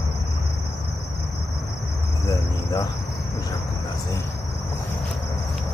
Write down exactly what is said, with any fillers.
إذا نينا وجهكم عزيز.